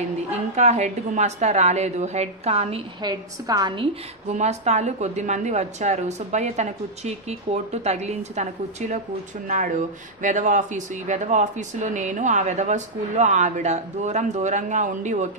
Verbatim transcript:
ఇంకా హెడ్ గుమాస్తా రాలేదు. హెడ్ కానీ హెడ్స్ కానీ గుమాస్తాలు కొద్ది మంది వచ్చారు. సుబ్బయ్య తన కుర్చీకి కోటు తగిలించి తన కుర్చీలో కూర్చున్నాడు. వెధవ ఆఫీసు, ఈ వెధవ ఆఫీసులో నేను, ఆ వెధవ స్కూల్లో ఆవిడ. దూరం దూరంగా ఉండి ఒకే